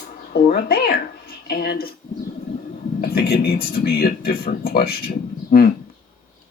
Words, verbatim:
or a bear. And I think it needs to be a different question. Mm.